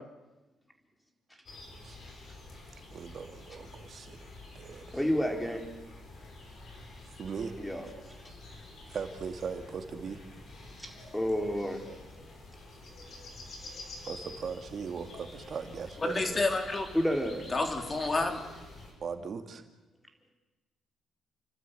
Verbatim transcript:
Where you at, gang? Me? Yeah. That place I ain't supposed to be. Oh. I'm surprised she woke up and started gassing. What did they say about you? Who that is? I was on the phone, what happened? My dudes.